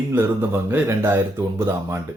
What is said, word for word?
இருந்தவங்க இரண்டாயிரத்தி ஒன்பதாம் ஆண்டு